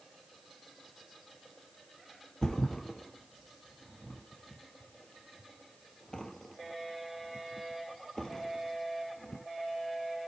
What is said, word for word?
(no speech)